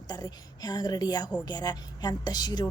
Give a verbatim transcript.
ರೀ ಹ್ಯಾಂಗೆ ರೆಡಿಯಾಗಿ ಹೋಗ್ಯಾರ, ಎಂಥ ಸೀರೆ